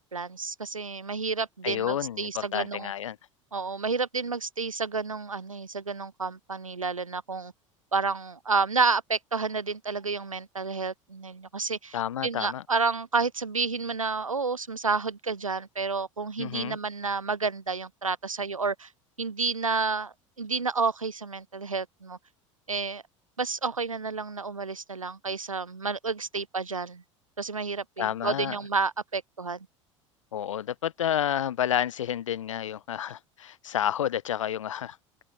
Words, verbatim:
plans kasi mahirap din Ayun, mag-stay sa importante gano'ng nga 'yun. oo, mahirap din mag-stay sa gano'ng ano, eh, sa gano'ng company lalo na kung parang, um, naaapektuhan na din talaga yung mental health ninyo. Kasi Tama, yun nga, tama. parang kahit sabihin mo na, oo, sumasahod ka diyan, pero kung hindi Mhm, naman na maganda yung trato sa'yo or hindi na hindi na okey sa mental health mo, eh, mas okey na na lang na umalis na lang kaysa ma mag-stay pa diyan. Kasi mahirap, eh, ikaw din tama. yung maaapektuhan. Oo, dapat, ah, balansehin din nga yung, ah, sahod at saka yung, ah,